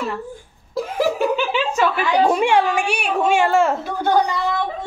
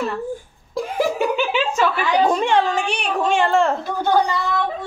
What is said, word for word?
ঘুমিয়ে এলো নাকি? ঘুমিয়ে এলো।